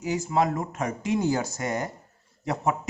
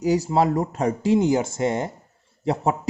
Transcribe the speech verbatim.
as मान लो thirteen years है या फोर्टी